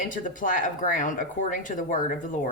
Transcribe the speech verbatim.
into the plat of ground according to the word of the Lord.